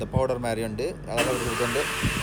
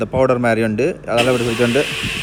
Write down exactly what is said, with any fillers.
இந்த பவுடர் மாதிரி உண்டு அதெல்லாம் இப்படி சொல்லிட்டு